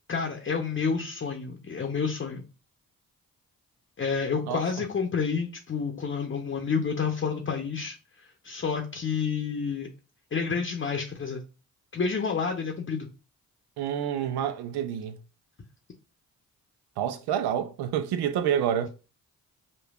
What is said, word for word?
Cara, é o meu sonho. É o meu sonho. É, eu quase Nossa. comprei, tipo, quando um amigo meu tava fora do país, só que ele é grande demais pra trazer. Que mesmo enrolado, ele é comprido. Hum, ma- entendi. Nossa, que legal. Eu queria também agora.